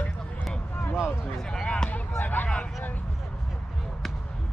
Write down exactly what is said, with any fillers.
Wow,